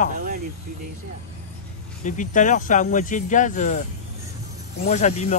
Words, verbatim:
Ah ouais, elle est plus légère. Depuis tout à l'heure, je suis à moitié de gaz. Euh, moi, j'abîme